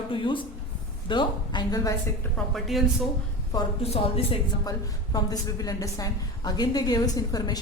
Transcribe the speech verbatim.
to use the angle bisector property also for to solve this example. From this we will understand. Again they gave us information